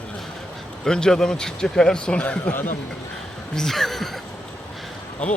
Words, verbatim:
Önce adamın Türkçe kayar sonra yani adam biz ama